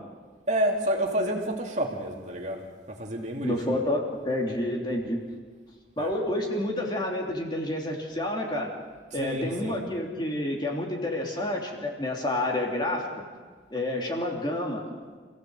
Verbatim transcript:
É, só que eu fazia no Photoshop mesmo, tá ligado? Pra fazer bem bonito. No Photoshop, entendi, entendi. Mas hoje tem muita ferramenta de inteligência artificial, né, cara? Sim, é, tem sim. uma que, que, que é muito interessante, né, nessa área gráfica, é, chama Gama.